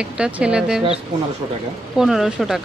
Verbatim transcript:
একটা ছেলেদের পনেরোশো টাকা পনেরোশো টাকা